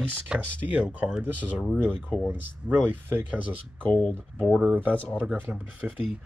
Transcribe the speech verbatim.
Luis Castillo card. This is a really cool one. It's really thick, has this gold border. That's autograph number fifty.